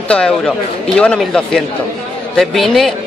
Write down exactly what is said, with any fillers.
euros y yo gano mil doscientos. Entonces vine